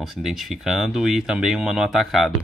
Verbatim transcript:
Estão se identificando e também uma no atacado.